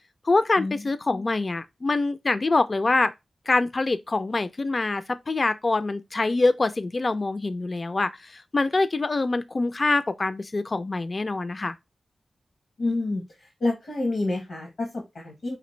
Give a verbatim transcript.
เพราะว่าการไปซื้อของใหม่อะ มัน อย่างที่บอกเลยว่า การผลิตของใหม่ขึ้นมา ทรัพยากรมันใช้เยอะกว่าสิ่งที่เรามองเห็นอยู่แล้วอะ มันก็เลยคิดว่า เออ มันคุ้มค่ากว่าการไปซื้อของใหม่แน่นอนน่ะค่ะ อืม แล้วเคยมีไหมคะ ประสบการณ์ที่